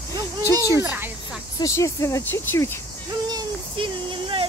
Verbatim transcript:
Ну, чуть-чуть. Мне нравится. Существенно, чуть-чуть. Ну, мне сильно не нравится.